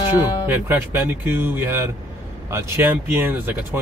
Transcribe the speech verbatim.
True. Um, we had Crash Bandicoot. We had uh, Champion. There's like a twenty